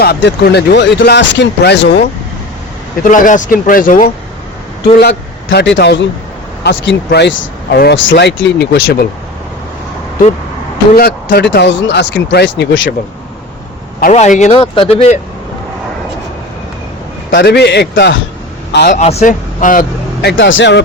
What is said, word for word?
update কৰি দিব এটো লা স্কিন প্রাইস হ'ব এটো লাগা স্কিন প্রাইস হ'ব two lakh thirty thousand asking price or slightly negotiable to two lakh thirty thousand asking price negotiable aro ahi na tade be tade be ekta ase ekta ase aro